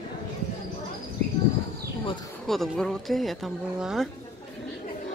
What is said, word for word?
Вот вход в Груты, я там была.